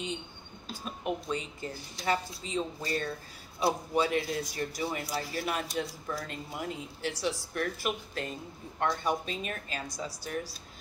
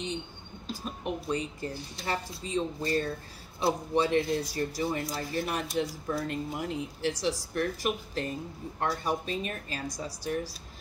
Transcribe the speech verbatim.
be awakened. You have to be aware of what it is you're doing. Like, you're not just burning money. It's a spiritual thing. You are helping your ancestors.